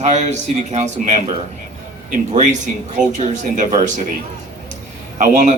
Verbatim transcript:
entire City Council member embracing cultures and diversity. I want to